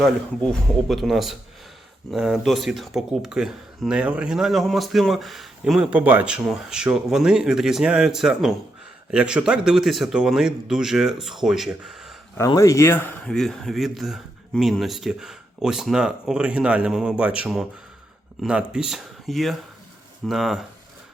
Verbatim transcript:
жаль, був опит у нас, досвід покупки неоригінального мастила, і ми побачимо, що вони відрізняються, ну, якщо так дивитися, то вони дуже схожі. Але є відмінності. Ось на оригінальному ми бачимо надпись є, на